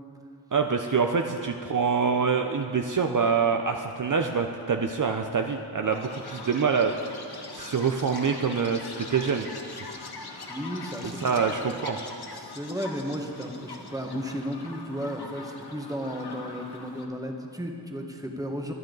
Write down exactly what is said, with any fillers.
Ah, parce qu'en fait, si tu te prends euh, une blessure, bah, à un certain âge, bah, ta blessure, elle reste à vie. Elle a beaucoup plus de mal à se reformer comme euh, si tu étais jeune. Oui, ça, Et ça, je comprends. c'est vrai, mais moi, j'étais un peu- je suis pas un boucher non plus, tu vois. En fait, c'est plus dans, dans, le- comment dire, dans l'attitude, tu vois, tu fais peur aux gens.